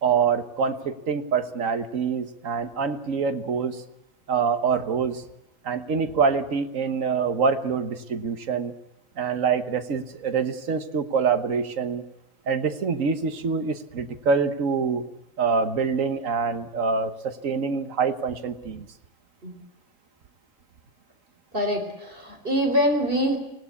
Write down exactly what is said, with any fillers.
or conflicting personalities and unclear goals uh, or roles and inequality in uh, workload distribution and like resist- resistance to collaboration. Addressing these issues is critical to uh, building and uh, sustaining high function teams. Correct. Even we